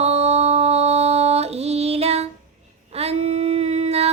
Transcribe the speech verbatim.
إسرائيل أن